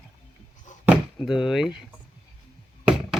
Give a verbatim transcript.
দুই